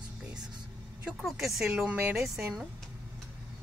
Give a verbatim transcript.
pesos. Yo creo que se lo merece, ¿no?